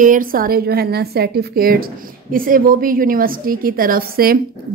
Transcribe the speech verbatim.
ढेर सारे जो है ना सर्टिफिकेट्स, इसे वो भी यूनिवर्सिटी की तरफ से